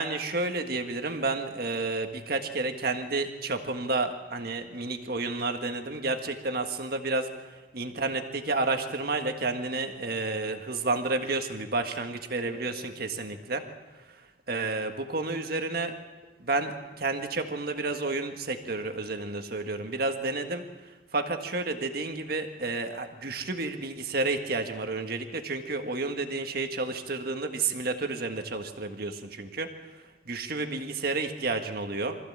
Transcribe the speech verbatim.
Yani, şöyle diyebilirim, ben, eee, birkaç kere kendi çapımda, hani, minik oyunlar denedim. Gerçekten aslında biraz internetteki araştırmayla kendini, eee, hızlandırabiliyorsun, bir başlangıç verebiliyorsun kesinlikle. Eee, bu konu üzerine ben kendi çapımda biraz oyun sektörü özelinde söylüyorum. Biraz denedim fakat şöyle dediğin gibi eee, güçlü bir bilgisayara ihtiyacım var öncelikle. Çünkü oyun dediğin şeyi çalıştırdığında bir simülatör üzerinde çalıştırabiliyorsun çünkü. Güçlü bir bilgisayara ihtiyacın oluyor.